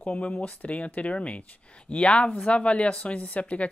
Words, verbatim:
como eu mostrei anteriormente. E as avaliações desse aplicativo